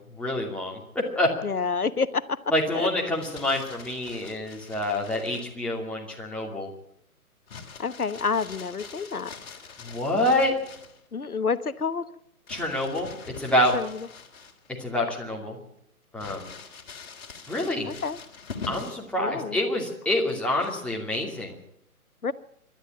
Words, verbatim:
really long. Yeah, yeah. Like, the one that comes to mind for me is, uh, that H B O one Chernobyl. Okay, I have never seen that. What? Mm-mm, what's it called? Chernobyl. It's about Chernobyl. It's about Chernobyl. Um, really? Okay. I'm surprised. Yeah. It was it was honestly amazing. Re